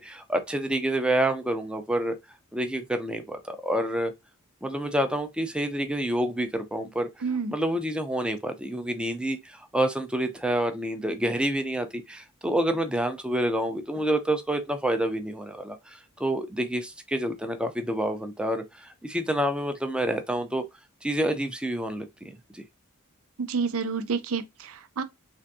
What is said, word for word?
अच्छे तरीके से व्यायाम करूँगा, पर देखिए कर नहीं पाता। और मतलब मैं चाहता हूँ कि सही तरीके से योग भी कर पाऊँ, पर हुँ। मतलब वो चीज़ें हो नहीं पाती क्योंकि नींद ही असंतुलित है और नींद गहरी भी नहीं आती। तो अगर मैं ध्यान सुबह लगाऊँ भी तो मुझे लगता है उसका इतना फ़ायदा भी नहीं होने वाला। तो देखिए इसके चलते ना काफ़ी दबाव बनता है और इसी तनाव में मतलब मैं रहता हूँ, तो चीज़ें अजीब-सी भी होने लगती हैं। जी। जी, ज़रूर। देखिए, आप